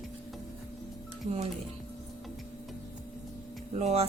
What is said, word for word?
Muy bien. Lo